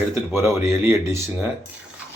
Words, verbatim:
எடுத்துகிட்டு போகிற ஒரு எளிய டிஷ்ஷுங்க.